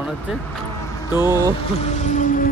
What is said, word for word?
হচ্ছে তো